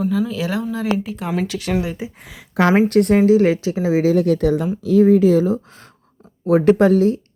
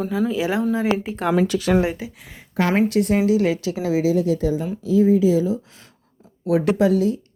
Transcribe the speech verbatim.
ఉన్నాను. ఎలా ఉన్నారు ఏంటి కామెంట్ సెక్షన్లో అయితే కామెంట్ చేసేయండి. లేట్ చేయకుండా వీడియోలోకి అయితే వెళ్దాం. ఈ వీడియోలో ఒడ్డిపల్లి